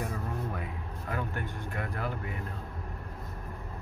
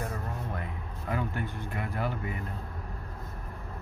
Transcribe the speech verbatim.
the wrong way. I don't think there's Jollibee in there.